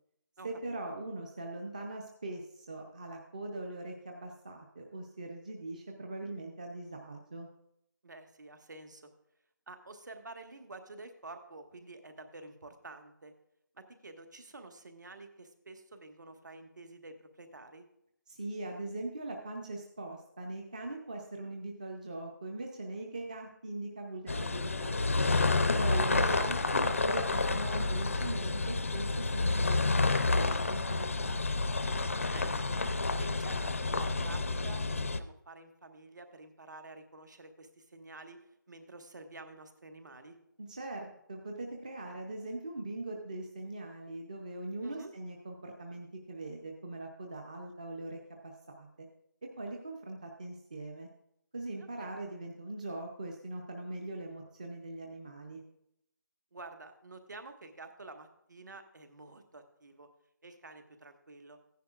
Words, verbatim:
Ho Se capito. però uno si allontana spesso, ha la coda o le orecchie abbassate o si irrigidisce, probabilmente è a disagio. Beh sì, ha senso. Ah, osservare il linguaggio del corpo quindi è davvero importante. Ma ti chiedo, ci sono segnali che spesso vengono fraintesi dai proprietari? Sì, ad esempio la pancia esposta nei cani può essere un invito al gioco, invece nei gatti indica vulnerabilità. Poi osservare pure osservare pure i segnali spesso segnalano qualcosa di preoccupante. Ecco, e c'è qualche cosa pratica che possiamo fare in famiglia per imparare a riconoscere questi segnali mentre osserviamo i nostri animali? Certo, potete creare ad esempio un bingo dei segnali, dove ognuno Mhm. segna i comportamenti che vede, come la coda alta o le orecchie abbassate, e poi li confrontate insieme. Così Ok. imparare diventa un gioco e si notano meglio le emozioni degli animali. Guarda, notiamo che il gatto la mattina è molto attivo e il cane è più tranquillo.